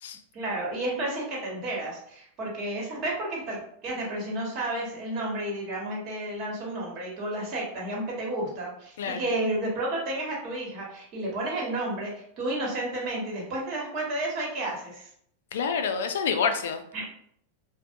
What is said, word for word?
Claro, y esto sí es que te enteras, porque esas veces porque está, fíjate, pero si no sabes el nombre y digamos él te lanza un nombre y tú lo aceptas, digamos que te gusta, y Claro. que de pronto tengas a tu hija y le pones el nombre, tú inocentemente, y después te das cuenta de eso, ¿ahí qué haces? Claro, eso es divorcio.